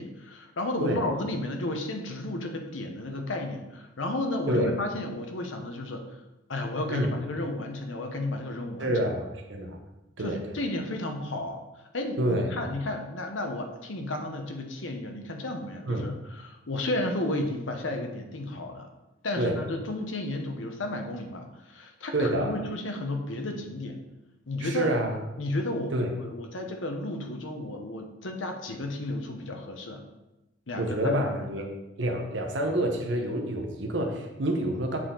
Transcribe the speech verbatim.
然后呢，我脑对子里面呢就会先植入这个点的那个概念，然后呢，我就会发对，现，我就会想着就是，哎呀，我要赶紧把这嗯，个任务完成掉，我要赶紧把这个任务完成。是啊，是啊，对，对这一点非常不好。哎，你你看，对，你看，那那我听你刚刚的这个建议啊，你看这样怎么样？就是嗯，我虽然说我已经把下一个点定好了，但是呢，对，这中间沿途比如三百公里吧，它可能会对的，出现很多别的景点。你觉得，是啊，你觉得我我对。我我在这个路途中，我我增加几个停留处比较合适啊？两我个、三个？觉得吧，你两两三个，其实有有一个，你比如说刚